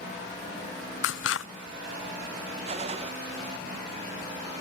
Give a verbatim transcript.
(no speech)